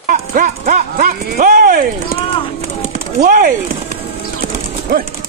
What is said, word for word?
Hey! Wait!